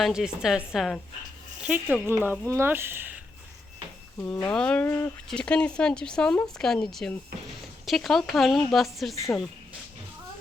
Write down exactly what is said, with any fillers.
Bence istersen. Kek mi bunlar? Bunlar Bunlar Çıkan insan cips almaz ki anneciğim. Kek al, karnını bastırsın.